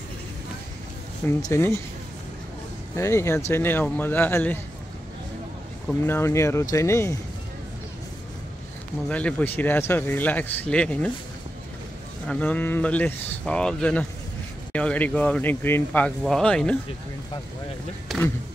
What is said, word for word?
हुन्छ नि है। यहाँ चाहिँ नि अब मजाले घुम्न आउनेहरू चाहिँ नि मजाले बसिरहेछ रिल्याक्सले हैन, आनन्दले सबजना अगाडि गयो भने ग्रिन पार्क भयो हैन।